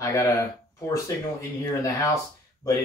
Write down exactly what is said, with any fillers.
I got a poor signal in here in the house.